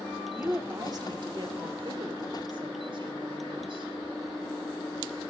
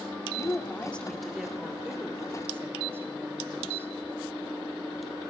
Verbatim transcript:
You advised me to get more food.